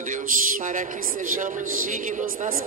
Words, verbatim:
Deus, para que sejamos dignos das